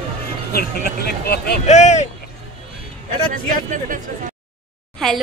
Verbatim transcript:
hello